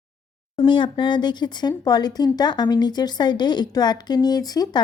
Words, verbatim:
প্রথমেই আপনারা দেখেছেন পলিথিনটা আমি নিচের সাইডে একটু আটকে নিয়েছি।